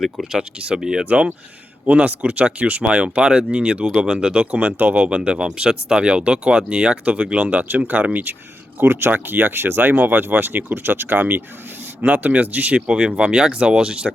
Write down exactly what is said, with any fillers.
kurczaczki sobie jedzą. U nas kurczaki już mają parę dni, niedługo będę dokumentował, będę Wam przedstawiał dokładnie, jak to wygląda, czym karmić kurczaki, jak się zajmować właśnie kurczaczkami. Natomiast dzisiaj powiem Wam, jak założyć taką